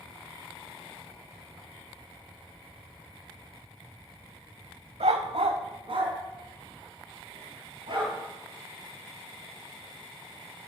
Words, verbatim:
(no speech)